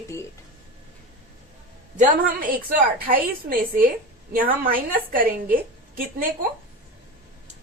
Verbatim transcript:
जब हम एक सौ अट्ठाईस में से यहां माइनस करेंगे कितने को,